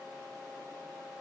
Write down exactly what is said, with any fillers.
(no speech)